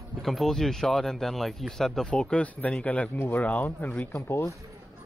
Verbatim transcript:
You compose your shot and then like you set the focus, then you can like move around and recompose.